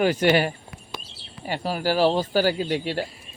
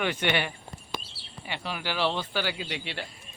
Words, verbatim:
হয়েছে। এখন এটার অবস্থাটা কি দেখি।